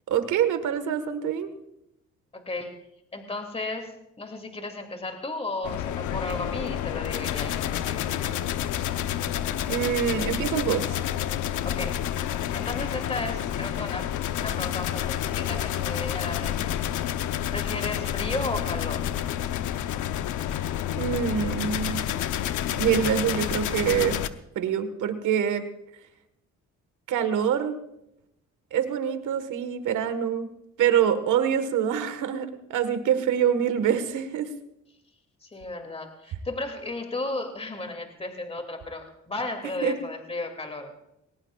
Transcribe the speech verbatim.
Ok, me parece bastante bien. Ok, entonces no sé si quieres empezar tú o se me ocurre algo a mí y te lo digo igual. Mm, empiezas vos. Ok, entonces esta es creo que una, una pregunta bastante típica que se debería hacer. ¿Prefieres frío o calor? Mm, mil veces yo creo que frío, porque calor es bonito, sí, verano, pero odio sudar, así que frío mil veces. Sí, verdad. ¿Tú pref- y tú, bueno, ya te estoy haciendo otra, pero va dentro de esto de frío o calor.